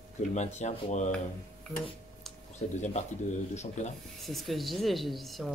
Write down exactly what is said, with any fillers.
que le maintien pour, euh, mmh. pour cette deuxième partie de, de championnat. C'est ce que je disais, j'ai dit si on